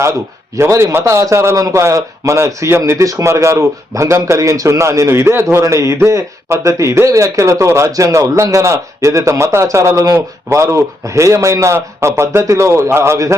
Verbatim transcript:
కాదు, ఎవరి మత ఆచారాలను మన సీఎం నితీష్ కుమార్ గారు భంగం కలిగించి ఉన్నా నేను ఇదే ధోరణి, ఇదే పద్ధతి, ఇదే వ్యాఖ్యలతో రాజ్యాంగ ఉల్లంఘన ఏదైతే మత ఆచారాలను వారు హేయమైన పద్ధతిలో ఆ విధంగా